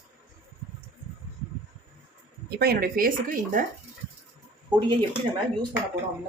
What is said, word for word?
இப்போ என்னுடைய ஃபேஸுக்கு இந்த பொடியை எப்படி நம்ம யூஸ் பண்ண போகிறோம் அப்படின்னா